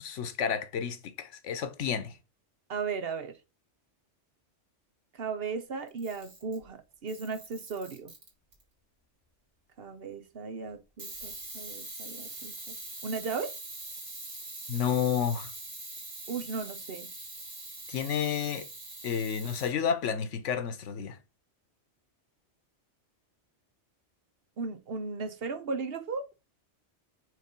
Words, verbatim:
sus características. Eso tiene. A ver, a ver. Cabeza y agujas. Y es un accesorio. Cabeza y agujas, cabeza y agujas. ¿Una llave? No. Uy, no, no sé. Tiene... eh, nos ayuda a planificar nuestro día. ¿Un, un esfero, un bolígrafo?